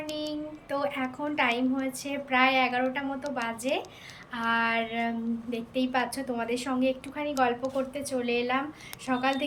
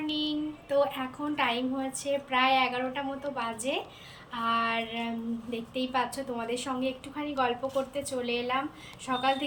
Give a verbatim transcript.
Morning. তো এখন time হয়েছে প্রায় এগারোটা মতো বাজে, আর দেখতেই পাচ্ছ তোমাদের সঙ্গে একটুখানি গল্প করতে চলে এলাম। সকাল থেকে